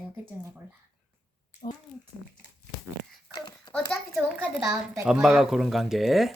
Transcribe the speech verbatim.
여기쯤 내볼라. 어? 어차피 좋은 카드 나와도 될 거야. 엄마가 고른 관계.